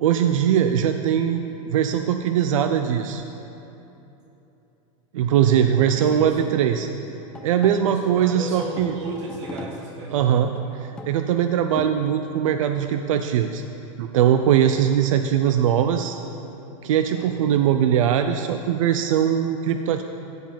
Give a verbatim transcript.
Hoje em dia já tem versão tokenizada disso, inclusive versão web três. É a mesma coisa, só que uhum. é que eu também trabalho muito com o mercado de criptoativos, então eu conheço as iniciativas novas, que é tipo fundo imobiliário, só que versão criptoativa.